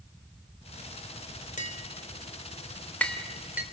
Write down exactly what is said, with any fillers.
(no speech)